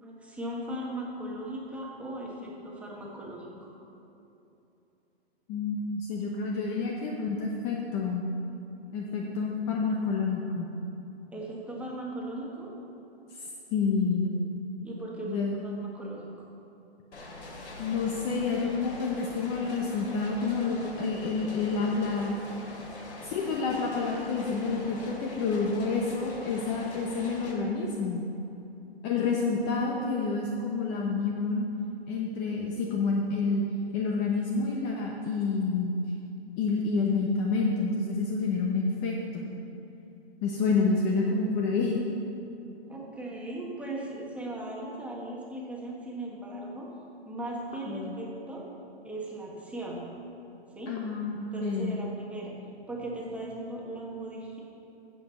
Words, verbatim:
Acción farmacológica o efecto farmacológico. Mm, sí, yo creo, yo diría que de pronto efecto, efecto farmacológico. Efecto farmacológico. Sí, ¿Y por qué efecto ya, farmacológico? no sé, diría yo como pues es como el resultado, como el, el- el- la, la, sí, pues la, la palabra que dice, el efecto que produjo eso, esa, ese en el organismo. El resultado que dio es como la unión entre, sí, como el, el, el organismo y la, y, y, y el medicamento. Entonces eso genera un efecto. Me suena, me suena como por ahí. Ok, pues se vale, se vale la explicación. Sin embargo, más que el Sí. efecto es la acción, ¿sí? Ah, Entonces sería ok. la primera, porque te está diciendo la modificación